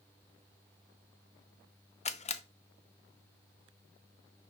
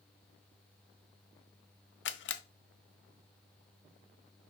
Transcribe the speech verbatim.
(no speech)